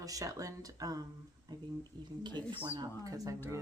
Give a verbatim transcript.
Shetland. Um, I've even, even caked nice one up because I really